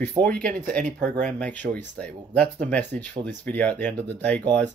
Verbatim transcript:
Before you get into any program, make sure you're stable. That's the message for this video at the end of the day, guys.